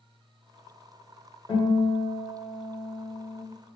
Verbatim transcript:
(no speech)